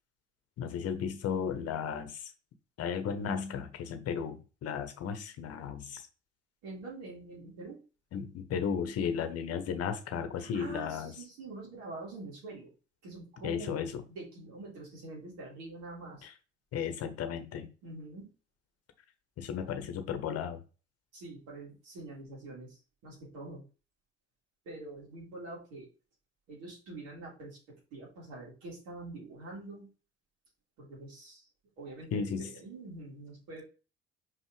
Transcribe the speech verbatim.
No sé si has visto las... Hay algo en Nazca, que es en Perú. Las, ¿cómo es? Las... ¿En dónde? ¿En Perú? En Perú, sí, las líneas de Nazca, algo así, Ah, sí, sí, las... sí, unos grabados en el suelo, que son Eso, como eso, de kilómetros que se ven desde arriba nada más. exactamente. Ujú. Eso me parece súper volado. Sí, para señalizaciones, más que todo. Pero es muy volado que ellos tuvieran la perspectiva para saber qué estaban dibujando, porque pues obviamente Sí, sí, desde s- ahí ujú, no se puede.